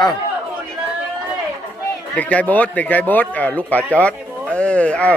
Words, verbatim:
อ้าวเด็กชายโบ๊ทเด็กชายโบ๊ทอ่าลูกป่าจอดเอออ้าว